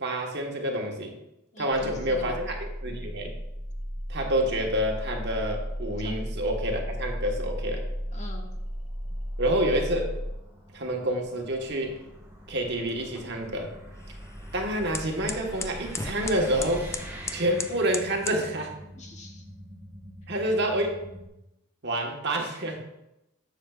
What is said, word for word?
发现这个东西，他完全没有发现他一直以为他都觉得他的五音是 OK 的，他唱歌是 OK 的。嗯。然后有一次，他们公司就去 K T V 一起唱歌，当他拿起麦克风，他一唱的时候，全部人看着他，他就知道，喂，完蛋了。